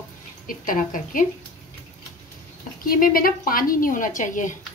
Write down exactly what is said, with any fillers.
इस तरह करके। अब कीमे में ना पानी नहीं होना चाहिए,